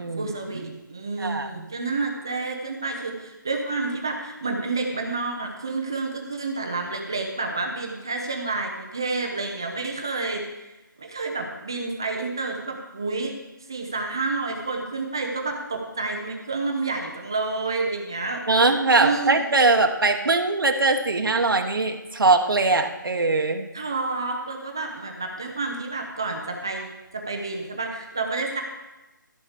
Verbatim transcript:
ฟูลเซอร์วิสอืมค่ะก็นั่นแหละเจ้ขึ้นไปคือด้วยความที่แบบเหมือนเป็นเด็กบ้านนอกอะขึ้นเครื่องก็ขึ้นแต่ลำเล็กๆแบบว่าบินแค่เชียงรายกรุงเทพอะไรอย่างเงี้ยไม่เคยไม่เคยแบบบินไฟอินเตอร์ที่แบบอุ้ยสี่สามห้าร้อยคนขึ้นไปก็แบบตกใจมีเครื่องลำใหญ่จังเลยอะไรอย่างเงี้ยเนาะแบอืบม ถ้าเจอแบบไปปึ้งแล้วเจอสี่ห้าร้อยนี่ช็อกเลยอ่ะเออช็อกแล้วก็แบบเหมือนแบบด้วยความที่แบบก่อนจะไปจะไปบินใช่ปะเราก็ได้